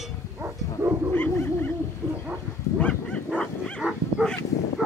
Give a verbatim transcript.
(no speech)